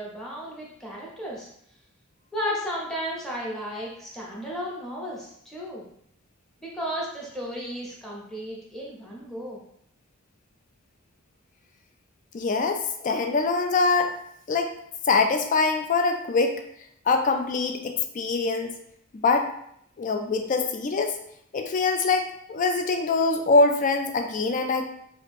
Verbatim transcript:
bound with characters. But sometimes I like standalone novels too because the story is complete in one go. Yes, standalones are like satisfying for a quick, a complete experience, but you know, with the series, it feels like visiting those old friends again and again.